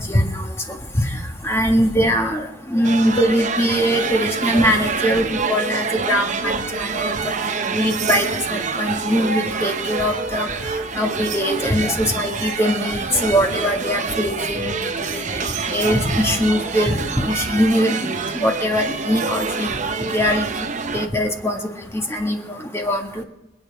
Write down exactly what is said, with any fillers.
and also, and they are mm, there will be a traditional manager who called as a gram panchayat, lead by the sarpanch who will take care of the uh, village and the society. They needs whatever they are facing, is issues they issue, whatever he or she they are take the responsibilities and he, want- they want to